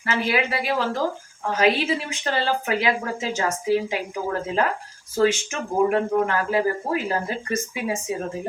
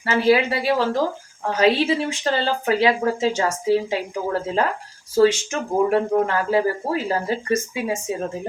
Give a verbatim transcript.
ನಾನು ಹೇಳ್ದಾಗೆ ಒಂದು ಐದು ನಿಮಿಷದಲ್ಲೆಲ್ಲ ಫ್ರೈ ಆಗಿಬಿಡುತ್ತೆ, ಜಾಸ್ತಿ ಏನು ಟೈಮ್ ತೊಗೊಳ್ಳೋದಿಲ್ಲ. ಸೊ ಇಷ್ಟು ಗೋಲ್ಡನ್ ಬ್ರೌನ್ ಆಗಲೇಬೇಕು, ಇಲ್ಲಾಂದರೆ ಕ್ರಿಸ್ಪಿನೆಸ್ ಇರೋದಿಲ್ಲ.